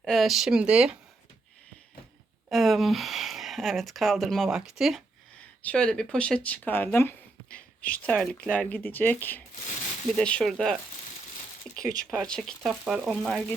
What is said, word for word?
Ee, şimdi e, evet, kaldırma vakti. Şöyle bir poşet çıkardım. Şu terlikler gidecek. Bir de şurada iki üç parça kitap var. Onlar gidecek.